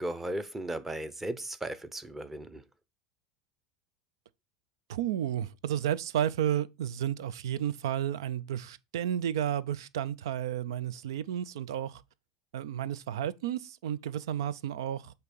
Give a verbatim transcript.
geholfen, dabei Selbstzweifel zu überwinden? Puh, also Selbstzweifel sind auf jeden Fall ein beständiger Bestandteil meines Lebens und auch, äh, meines Verhaltens und gewissermaßen auch